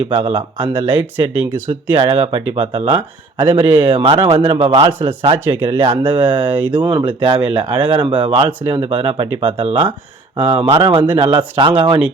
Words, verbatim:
பார்க்கலாம். அந்த லைட் செட்டிங்க்கு சுற்றி அழகாக பட்டி பார்த்தலாம். அதே மாதிரி மரம் வந்து நம்ம வால்ஸில் சாட்சி வைக்கிறோம் இல்லையா, அந்த இதுவும் நம்மளுக்கு தேவையில்லை. அழகாக நம்ம வால்ஸ்லேயே வந்து பார்த்தீங்கன்னா பட்டி பார்த்தலாம். மரம் வந்து நல்லா ஸ்ட்ராங்காகவும் நிற்கும்.